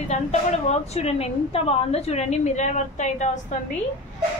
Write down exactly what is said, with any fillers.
ఇదంతా కూడా వర్క్ చూడండి ఎంత బాగుందో చూడండి, మిర్రర్ వర్క్ తో అయితే వస్తుంది.